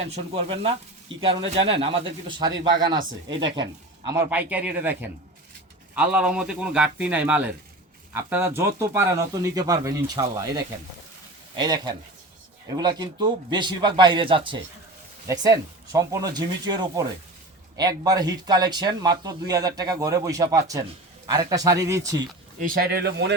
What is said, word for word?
Tension করবেন না। কি কারণে জানেন? আমাদের কিন্তু শাড়ির বাগান আছে। এই দেখেন আমার পাইকারি এটা দেখেন, আল্লাহর রহমতে কোনো ঘাটতি নাই মালের। আপনারা যত পারেন অত নিতে পারবেন ইনশাল্লাহ। এই দেখেন, এই দেখেন এগুলা কিন্তু বেশিরভাগ বাইরে যাচ্ছে, দেখছেন সম্পূর্ণ জিমিচুয়ের উপরে একবার হিট কালেকশন, মাত্র দুই হাজার টাকা ঘরে বৈশা পাচ্ছেন। আরেকটা শাড়ি দিচ্ছি, এই শাড়ি হলো মনে